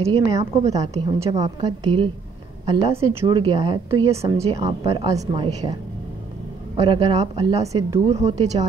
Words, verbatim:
ये मैं आपको बताती हूँ, जब आपका दिल अल्लाह से जुड़ गया है तो ये समझे आप पर आजमाइश है, और अगर आप अल्लाह से दूर होते जा